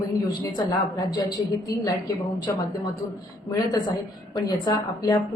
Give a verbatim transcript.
योजनेचा लाभ राज्याचे हे तीन लाडके भाऊंच्या माध्यमातून मिळतच आहे, पण याचा आपल्या